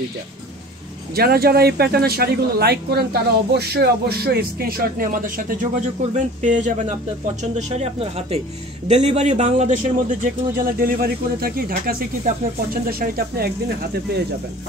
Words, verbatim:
যারা যারা এই প্যাটার্নের শাড়িগুলো লাইক করেন তারা অবশ্যই অবশ্যই স্ক্রিনশট নিয়ে আমাদের সাথে যোগাযোগ করবেন, পেয়ে যাবেন আপনার পছন্দের শাড়ি আপনার হাতে। ডেলিভারি বাংলাদেশের মধ্যে যে কোনো জেলায় ডেলিভারি করে থাকি, ঢাকা সিটিতে আপনার পছন্দের শাড়িটা আপনি একদিনে হাতে পেয়ে যাবেন।